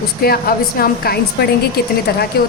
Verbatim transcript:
उसके अब इसमें हम काइंड्स पढ़ेंगे कितने तरह के होते हैं।